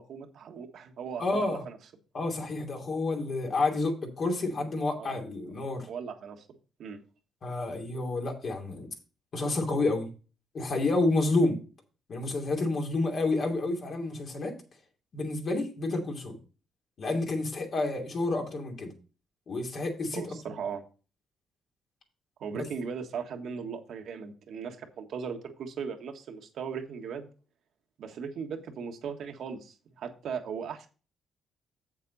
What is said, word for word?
أخوه مات محروق هو هو ولع في اه نفسه. اه صحيح، ده اخوه هو اللي قعد يزق الكرسي لحد ما وقع النار. ولع في نفسه. امم آه ايوه، لا يعني مسلسل قوي قوي الحقيقه، ومظلوم من المسلسلات المظلومه قوي قوي قوي في عالم المسلسلات. بالنسبه لي بيتر كول سول، لان كان يستحق آه، شهره اكتر من كده، ويستحق هو الصيت اكتر. الصراحة اه هو بس بريكنج باد الصراحة خد منه اللقطة جامد. الناس كانت منتظرة بيتر كول سول يبقى في نفس مستوى بريكنج باد، بس بريكنج باد كان في مستوى تاني خالص. حتى هو أحسن